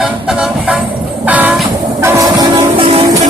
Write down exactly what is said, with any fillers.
(no speech)